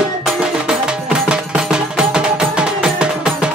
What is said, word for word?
(no speech)